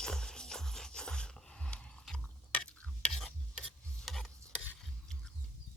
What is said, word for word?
(no speech)